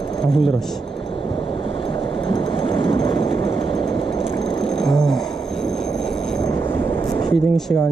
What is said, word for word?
아 힘들어 씨. 아, 피딩 시간